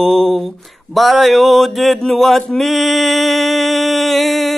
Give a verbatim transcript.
But you didn't want me.